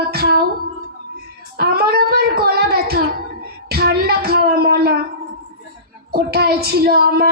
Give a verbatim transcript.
খাও। আমার আবার গলা ব্যথা, ঠান্ডা খাওয়া মানা। ওটাই ছিল আমার